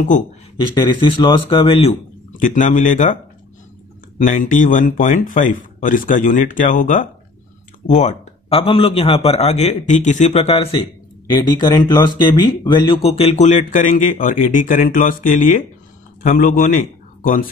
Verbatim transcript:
को hysteresis loss का value कितना मिलेगा, इक्यानवे पॉइंट फाइव, और इसका यूनिट क्या होगा, वॉट। अब हम लोग यहां पर आगे ठीक इसी प्रकार से एडी करंट लॉस के भी वैल्यू को कैलकुलेट करेंगे, और एडी करंट लॉस के लिए हम लोगों ने कौन